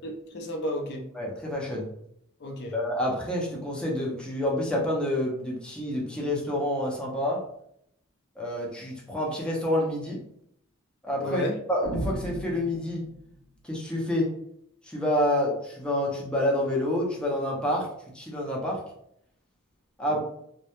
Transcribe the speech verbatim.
Très sympa, ok. Ouais, très fashion. Ok. Après, je te conseille de. Tu, en plus, il y a plein de, de petits, de petits restaurants euh, sympas. Euh, tu, tu prends un petit restaurant le midi. Après, une Ouais. fois, une fois que c'est fait le midi, qu'est-ce que tu fais? Tu vas, tu vas, tu te balades en vélo, tu vas dans un parc, tu chilles dans un parc. Ah,